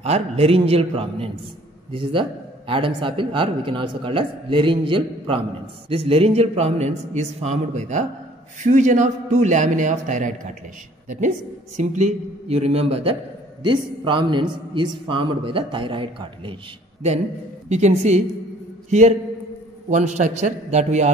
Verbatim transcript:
or laryngeal prominence. This is the Adam's apple, or we can also call as laryngeal prominence. This laryngeal prominence is formed by the fusion of two laminae of thyroid cartilage. That means simply you remember that this prominence is formed by the thyroid cartilage. Then you can see here one structure that we are